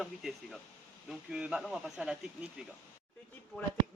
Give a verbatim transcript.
vitesse les gars. Donc euh, maintenant on va passer à la technique les gars. L'équipe pour la technique.